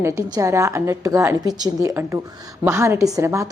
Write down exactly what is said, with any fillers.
నటించారా అన్నట్టుగా అనిపించింది అంటూ మహానటి సినిమాతో